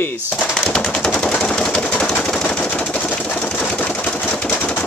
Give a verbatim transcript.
Peace.